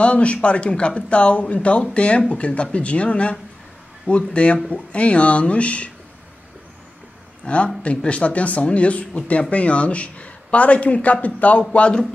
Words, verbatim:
anos para que um capital, então o tempo que ele está pedindo, né? O tempo em anos, né? Tem que prestar atenção nisso, o tempo em anos, para que um capital quadruple.